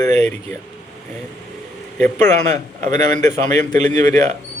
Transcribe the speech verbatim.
ആയിരിക്കുക. എപ്പോഴാണ് അവനവൻ്റെ സമയം തെളിഞ്ഞു വരിക